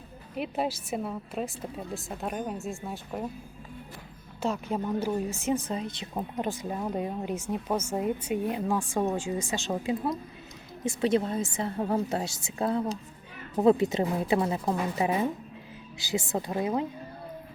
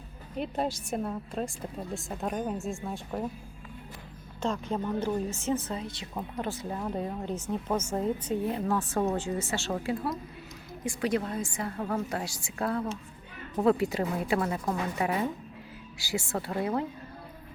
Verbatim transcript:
І теж ціна триста п'ятдесят гривень зі знижкою. Так, я мандрую сінсейчиком, розглядаю різні позиції, насолоджуюся шопінгом. І сподіваюся, вам теж цікаво. Ви підтримуєте мене коментарем. шістсот гривень.